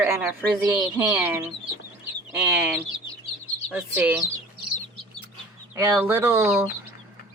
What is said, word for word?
and our frizzy hand. And let's see, I got a little